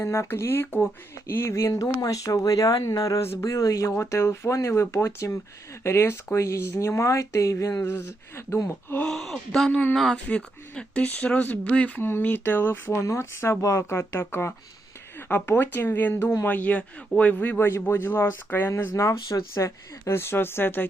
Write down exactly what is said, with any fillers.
наклейку, і він думає, що ви реально розбили його телефон, і ви потім різко її знімаєте, і він думає: да ну нафіг, ти ж розбив мій телефон, от собака така. А потім він думає: ой, вибач, будь ласка, я не знав, що це, що це таке.